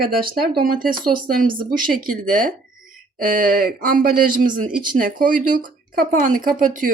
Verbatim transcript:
Arkadaşlar domates soslarımızı bu şekilde e, ambalajımızın içine koyduk. Kapağını kapatıyoruz.